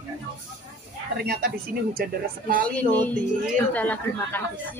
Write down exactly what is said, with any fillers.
Ternyata di sini hujan deras sekali loh, Tim. Kita lagi makan di sini.